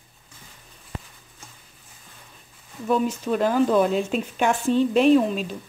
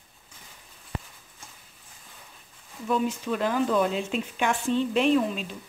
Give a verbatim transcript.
Vou misturando, olha, ele tem que ficar assim, bem úmido.